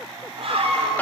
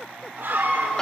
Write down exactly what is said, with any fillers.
(no speech)